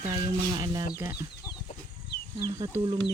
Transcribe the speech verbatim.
tayong mga alaga. Nakakatulong